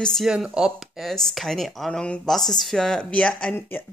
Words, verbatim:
ob es, keine Ahnung, was es für, wer ein,